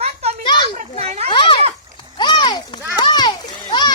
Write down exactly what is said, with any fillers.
मी